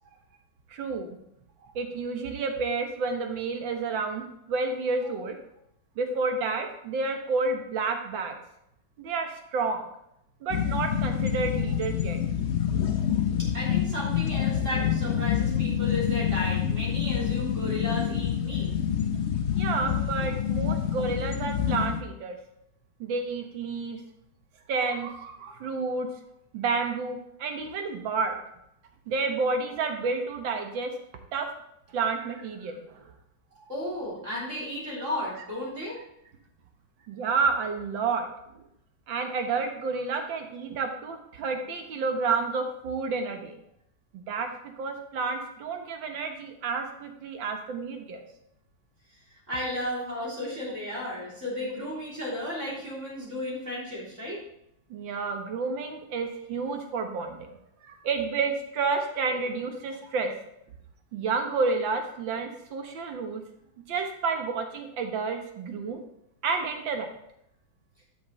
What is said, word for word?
True. It usually appears when the male is around twelve years old. Before that, they are called black bats. They are strong, but not considered leaders yet. I think something else that surprises people is their diet. Many assume gorillas eat meat. Yeah, but most gorillas are plant eaters. They eat leaves, stems, fruits, bamboo, and even bark. Their bodies are built to digest tough plant material. Oh, and they eat a lot, don't they? Yeah, a lot. An adult gorilla can eat up to thirty kilograms of food in a day. That's because plants don't give energy as quickly as the meat gives. I love how social they are. So they groom each other like humans do in friendships, right? Yeah, grooming is huge for bonding. It builds trust and reduces stress. Young gorillas learn social rules just by watching adults groom and interact.